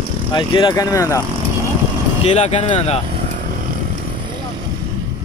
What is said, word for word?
आज केला कहने में आंदा केला कहने में आंदा